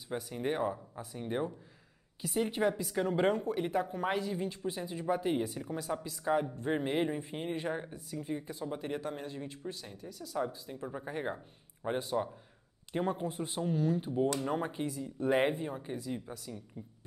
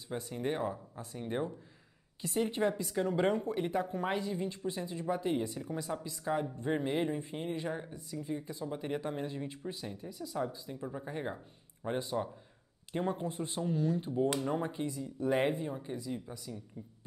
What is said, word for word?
Você vai acender, ó, acendeu. Que se ele estiver piscando branco, ele está com mais de vinte por cento de bateria. Se ele começar a piscar vermelho, enfim, ele já significa que a sua bateria está menos de vinte por cento. E aí você sabe que você tem que pôr para carregar. Olha só, tem uma construção muito boa, não uma case leve, é uma case assim,